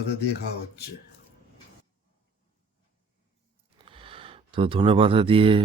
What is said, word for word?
দিয়ে খাওয়া হচ্ছে। তো ধনেপাতা দিয়ে